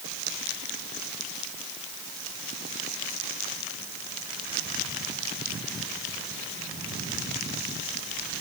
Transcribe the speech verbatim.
(no speech)